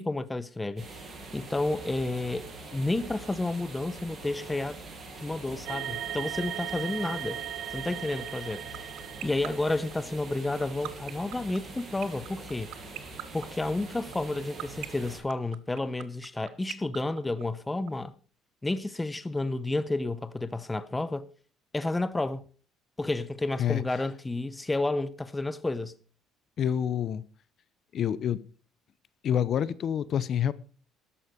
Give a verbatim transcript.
como é que ela escreve. Então, é, nem para fazer uma mudança no texto que a I A te mandou, sabe? Então você não tá fazendo nada. Você não tá entendendo o projeto. E aí agora a gente tá sendo obrigado a voltar novamente com prova. Por quê? Porque a única forma da gente ter certeza se o aluno pelo menos está estudando de alguma forma, nem que seja estudando no dia anterior para poder passar na prova, é fazendo a prova. Porque a gente não tem mais como É, garantir se é o aluno que tá fazendo as coisas. eu, eu, eu, eu agora que tô, tô assim, real-